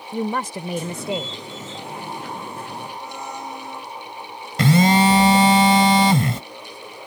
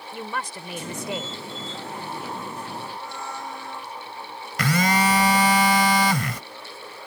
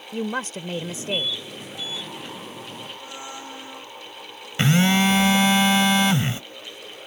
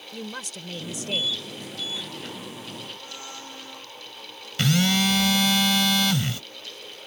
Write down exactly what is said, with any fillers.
You must have made a mistake.